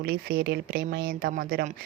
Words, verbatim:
serial ప్రేమ ఎంత మధురం